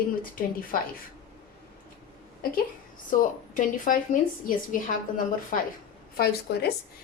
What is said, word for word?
with twenty-five. Okay, so twenty-five means yes, we have the number five. five square is